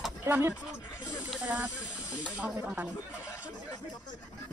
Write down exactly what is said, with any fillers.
Kailangan yun. Kaya, ako ito ang kanin.